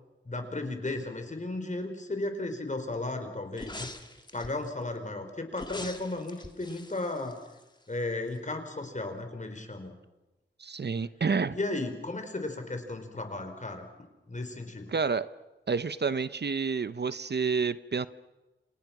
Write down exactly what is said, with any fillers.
da Previdência, mas seria um dinheiro que seria acrescido ao salário, talvez, né? Pagar um salário maior. Porque patrão reclama muito que tem muita é, encargo social, né? Como eles chamam. Sim. E aí, como é que você vê essa questão de trabalho, cara? Nesse sentido? Cara, é justamente você pensar.